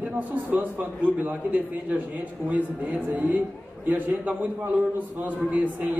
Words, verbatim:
E nossos fãs, fã-clube lá, que defende a gente com unhas e dentes aí. E a gente dá muito valor nos fãs, porque sem